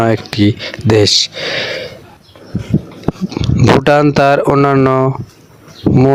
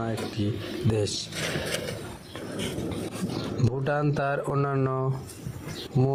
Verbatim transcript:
একটি দেশ। ভুটান তার অন্যান্য